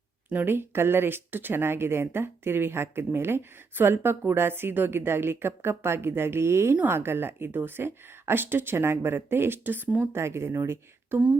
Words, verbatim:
ನೋಡಿ ಕಲ್ಲರ್ ಎಷ್ಟು ಚೆನ್ನಾಗಿದೆ ಅಂತ. ತಿರುವಿ ಹಾಕಿದ ಮೇಲೆ ಸ್ವಲ್ಪ ಕೂಡ ಸೀದೋಗಿದ್ದಾಗಲಿ ಕಪ್ ಕಪ್ಪಾಗಿದ್ದಾಗಲಿ ಏನೂ ಆಗಲ್ಲ ಈ ದೋಸೆ. ಅಷ್ಟು ಚೆನ್ನಾಗಿ ಬರುತ್ತೆ. ಎಷ್ಟು ಸ್ಮೂತ್ ಆಗಿದೆ ನೋಡಿ. ತುಂಬ